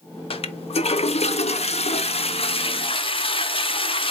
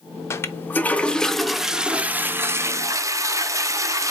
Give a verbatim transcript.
(no speech)